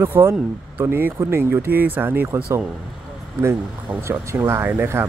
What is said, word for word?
ทุกคนตัวนี้คุณหนึ่งอยู่ที่สถานีขนส่งหนึ่งของจังหวัดเชียงรายนะครับ